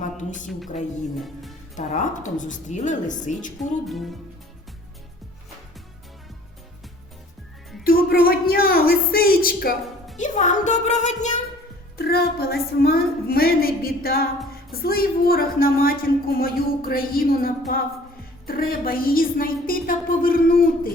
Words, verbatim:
матусі України та раптом зустріли лисичку Руду. Доброго дня, лисичка! І вам доброго дня! Трапилась в мене біда. Злий ворог на матінку мою Україну напав. Треба її знайти та повернути.